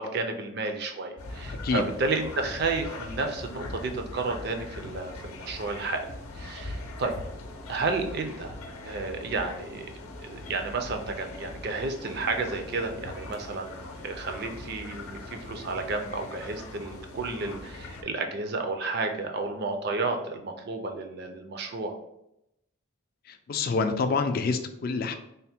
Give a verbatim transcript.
الجانب المالي شوية، أكيد. فبالتالي أنت خايف من نفس النقطة دي تتكرر تاني في ال في المشروع الحالي. طيب هل أنت آآ يعني يعني مثلًا أنت ج يعني جهّزت لحاجة زي كده؟ يعني مثلًا آآ خلّيت في في فلوس على جنب أو جهّزت ل كل ال الأجهزة أو الحاجة أو المعطيات المطلوبة لل للمشروع؟ بُص، هو أنا طبعًا جهّزت كل